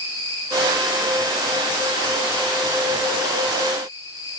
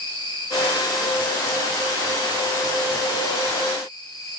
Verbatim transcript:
(no speech)